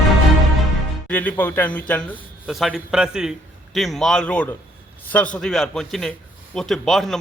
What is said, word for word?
Daily public time news channel ਤੇ ਸਾਡੀ press ਦੀ team ਮਾਲ road Saraswati ਵਿਹਾਰ ਪਹੁੰਚੀ ਨੇ। ਉੱਥੇ ਬਾਹਠ ਨੰਬਰ